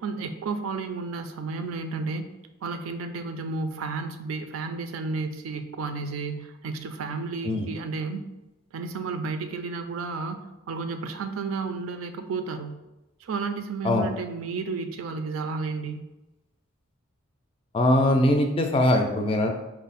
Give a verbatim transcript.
కొంత ఎక్కువ ఫాలోయింగ్ ఉన్న సమయంలో ఏంటంటే, వాళ్ళకేంటంటే కొంచెము ఫ్యాన్స్ బే ఫ్యాన్ బేస్ అనేసి ఎక్కువ అనేసి, నెక్స్ట్ హ్మ్. ఫ్యామిలీకి అంటే కనీసం వాళ్ళు బయటికెళ్ళినా గూడా వాళ్ళు కొంచెం ప్రశాంతంగా ఉండలేకపోతారు. సో, అలాంటి సమయంలో అవును. అంటే మీరు ఇచ్చే వాళ్ళకి సలహాలేంటి? ఆహ్, నేనిచ్చే సలహా ఇప్పుడు మీర